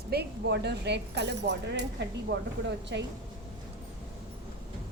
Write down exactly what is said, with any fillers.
Big border, red colour border and కడ్డీ border కూడా వచ్చాయి.